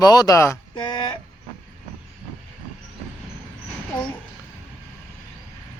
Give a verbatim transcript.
ਬਹੁਤ ਆ ਤੇ